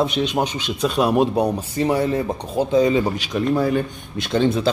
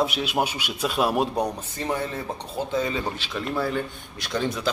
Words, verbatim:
שיש משהו שצריך לעמוד בעומסים האלה, בכוחות האלה, במשקלים האלה. משקלים זה